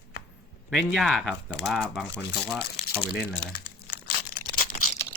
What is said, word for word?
เล่นยากครับแต่ว่าบางคนเขาก็เอาไปเล่นนะ